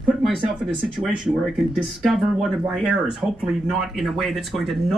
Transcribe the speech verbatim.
put myself in a situation where I can discover one of my errors, hopefully not in a way that's going to